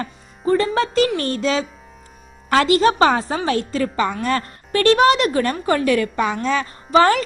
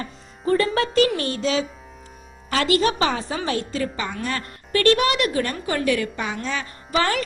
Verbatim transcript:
குடும்பத்தின் மீது அதிக பாசம் வைத்திருப்பாங்க. பிடிவாத குணம் கொண்டிருப்பாங்க. வாழ்க்கை